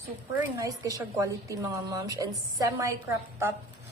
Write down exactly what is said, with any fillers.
Super nice kasi quality mga moms and semi crop top